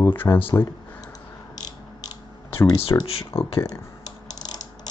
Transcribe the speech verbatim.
Google Translate to research. Okay.